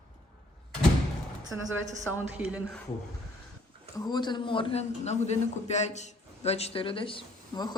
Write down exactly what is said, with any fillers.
Це називається саунд-хілінг. Гутен Морген, на годиннику п'ять двадцять чотири десь.